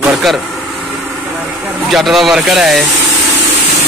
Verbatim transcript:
Worker जट का worker है।